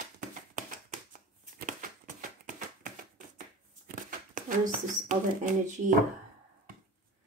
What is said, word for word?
What is this other energy?